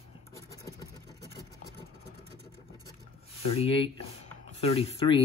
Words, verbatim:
thirty-eight, thirty-three.